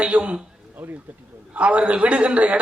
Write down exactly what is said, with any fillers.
அவர்கள் விடுகின்ற